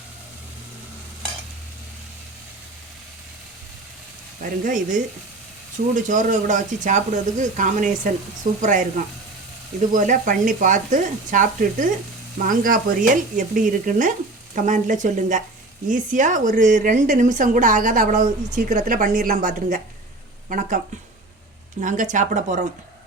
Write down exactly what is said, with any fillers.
பாருங்கள், இது சூடு சோறு கூட வச்சு சாப்பிடுறதுக்கு காம்பினேஷன் சூப்பராக இருக்கும். இதுபோல் பண்ணி பார்த்து சாப்பிட்டுட்டு மாங்காய் பொரியல் எப்படி இருக்குன்னு கமெண்டில் சொல்லுங்கள். ஈஸியாக ஒரு ரெண்டு நிமிஷம் கூட ஆகாது, அவ்வளோ சீக்கிரத்தில் பண்ணிடலாம். பார்த்துருங்க. வணக்கம். நாங்கள் சாப்பிட போகிறோம்.